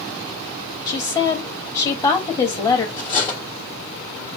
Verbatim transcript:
She said she thought that his letter